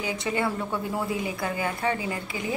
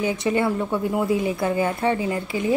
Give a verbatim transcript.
Actually हम लोग को विनोद ही लेकर गया था डिनर के लिए।